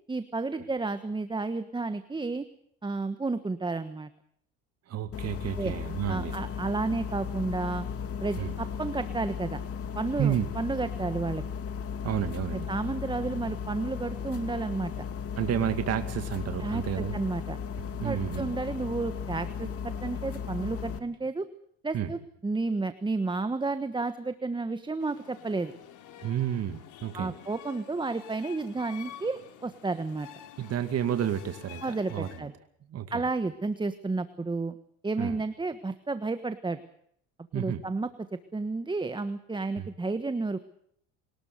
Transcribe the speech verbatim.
ఈ పగడిద్ద రాజు మీద యుద్ధానికి ఆహ్, పూనుకుంటారనమాట. ఓకే. ఓకే. అంటే ఓకే. ఆ! ఆహ్, అండి. అ అలానే కాకుండా ప్రజ కప్పం కట్టాలి కదా! పన్ను, హ్మ్. పన్ను గట్టాలి వాళ్ళకి. అవునండి. అంటే అవునండి. సామంత రాజులు మరి పన్నులు కడుతూ ఉండాలనమాట. అంటే మనకి టాక్సెస్ అంటారు. అంతే టాక్సెస్ గదా! అనమాట. కడుతూ హుహుహు. ఉండాలి. నువ్వు టాక్సెస్ కట్టంట్లేదు, పన్నులు కట్టంట్లేదు. ప్లస్ హ్మ్. నీ మె నీ మామగారిని దాచిపెట్టిన విషయం మాకు చెప్పలేదు. హ్మ్. ఆ ఓకే. కోపంతో వారి పైన యుద్ధానికి వస్తారనమాట. యుద్ధానికి మొదలు పెట్టేస్తారింక మొదలుపెడతారు. వారంతా. ఓకే. అలా యుద్ధం చేస్తున్నప్పుడు హ్మ్. ఏమైందంటే భర్త భయపడతాడు. అప్పుడు హుహు. సమ్మక్క చెప్తుంది ఆమెకి ఆయనకి హ్మ్. ధైర్యం నూరు